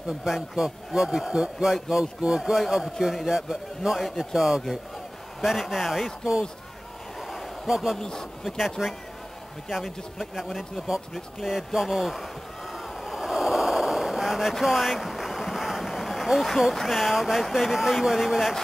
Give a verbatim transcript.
from Bancroft, Robbie Cook, great goal scorer, great opportunity that, but not hit the target. Bennett now, he's caused problems for Kettering. McGavin just flicked that one into the box, but it's cleared. Donald. And they're trying all sorts now. There's David Leeworthy with that